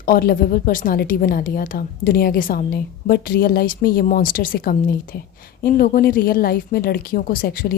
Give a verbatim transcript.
और lovable personality बना लिया था दुनिया के सामने, बट रियल लाइफ में ये मॉन्स्टर से कम नहीं थे। इन लोगों ने रियल लाइफ में लड़कियों को सेक्सुअली